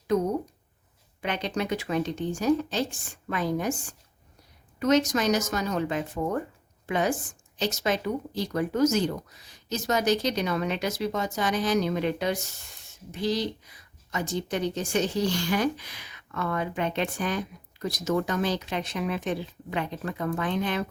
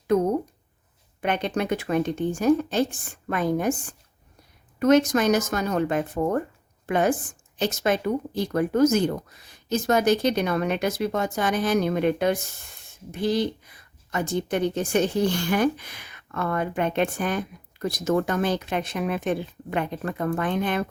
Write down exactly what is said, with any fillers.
To bracket में कुछ quantities हैं x minus two x minus one whole by four plus x by two equal to zero. इस बार देखिए denominators भी बहुत सारे हैं, न्यूमरेटर्स भी अजीब तरीके से ही हैं और ब्रैकेट्स हैं, कुछ दो टर्म है एक फ्रैक्शन में, फिर ब्रैकेट में कंबाइन है,